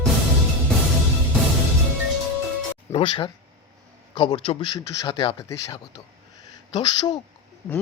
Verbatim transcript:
নমস্কার, খবর চব্বিশ ইন্টু সাথে আপনাদের স্বাগত। দর্শক,